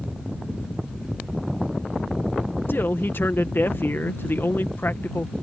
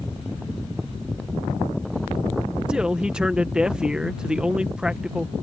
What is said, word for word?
Still, he turned a deaf ear to the only practical